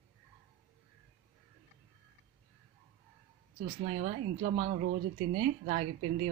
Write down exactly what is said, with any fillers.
చూస్తున్నాం కదా, ఇంట్లో మనం రోజు తినే రాగి పిండి